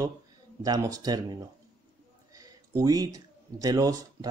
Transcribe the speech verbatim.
damos término. Huid de los